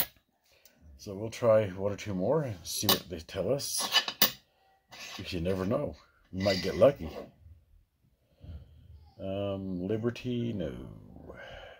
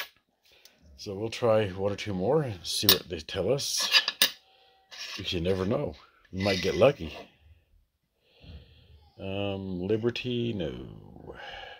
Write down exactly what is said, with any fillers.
So we'll try one or two more and see what they tell us. Because you never know. You might get lucky. Um, Liberty, no.